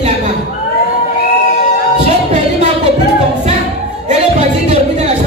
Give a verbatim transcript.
là-bas. J'ai perdu ma copine comme ça. Elle est partie dormir dans la chambre.